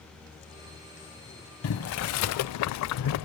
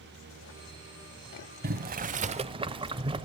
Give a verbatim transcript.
(no speech)